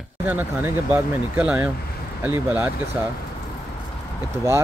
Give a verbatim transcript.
खाना खाने के बाद मैं निकल आया हूँ अली बलाज के साथ इतवार